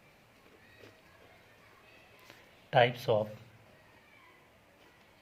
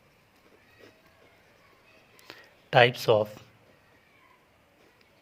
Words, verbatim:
Types of